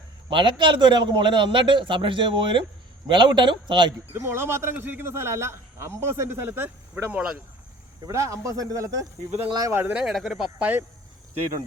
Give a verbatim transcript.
മഴക്കാലത്ത് വരെ നമുക്ക് മുളനെ നന്നായിട്ട് സംരക്ഷിച്ച് പോകാനും വിളവിട്ടാനും സഹായിക്കും. ഇത് മുളക് മാത്രം കൃഷി ചെയ്യുന്ന സ്ഥലമല്ല, അമ്പത് സെന്റ് സ്ഥലത്ത് ഇവിടെ മുളക്, ഇവിടെ അമ്പത് സെന്റ് സ്ഥലത്ത് വിവിധങ്ങളായ വഴുതന, ഇടയ്ക്കൊരു പപ്പായ ചെയ്തിട്ടുണ്ട്.